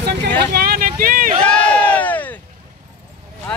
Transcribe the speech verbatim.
शंकर भगवान की